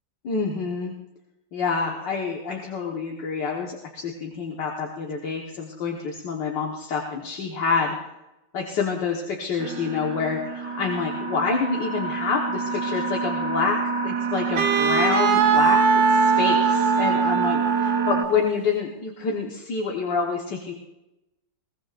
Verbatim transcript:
Mhm. Yeah, I I totally agree. I was actually thinking about that the other day 'cause I was going through some of my mom's stuff and she had, like, some of those pictures, you know, where I'm like, "Why do we even have this picture?" It's like a black it's like a brown, black space, and I'm like but when you didn't you couldn't see what you were always taking